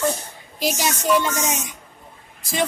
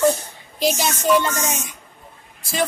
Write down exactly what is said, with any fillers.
ये कैसे लग रहा है, सिर्फ